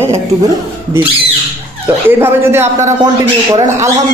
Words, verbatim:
একটু করে দিয়ে দিতে হবে। তো এইভাবে যদি আপনারা কন্টিনিউ করেন আলহামদুলিল্লাহ